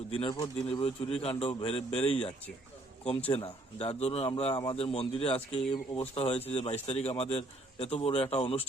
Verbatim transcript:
দিনের পর দিন এভাবে চুরির কাণ্ড বেড়েই যাচ্ছে, কমছে না। যার জন্য আমরা আমাদের মন্দিরে আজকে এই অবস্থা হয়েছে যে বাইশ তারিখ আমাদের এত বড় একটা অনুষ্ঠান